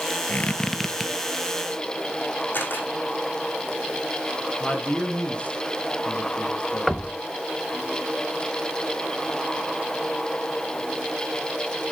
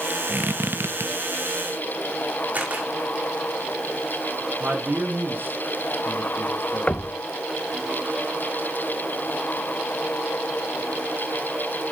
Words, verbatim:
My dear niece.